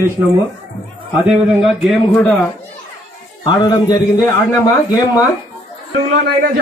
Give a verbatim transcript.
చేసినాము. అదే విధంగా గేమ్ కూడా ఆడడం జరిగింది. ఆడినామా గేమ్ మా తెలుగులోనైనా